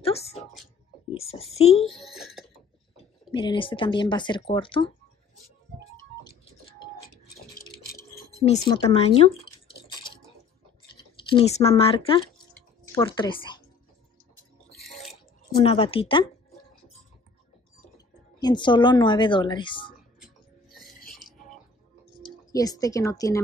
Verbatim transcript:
Dos. Y es así. Miren, este también va a ser corto. Mismo tamaño. Misma marca por trece. Una batita en solo nueve dólares. Y este que no tiene